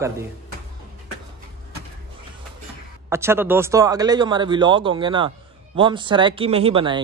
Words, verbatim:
कर दिए। अच्छा तो दोस्तों अगले जो हमारे व्लॉग होंगे ना वो हम सराइकी में ही बनाएंगे।